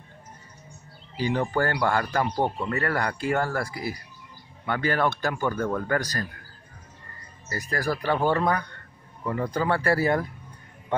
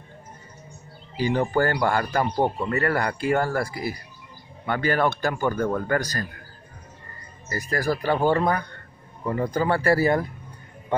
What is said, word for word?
y no pueden bajar tampoco. Mírenlas, aquí van las que más bien optan por devolverse. Esta es otra forma con otro material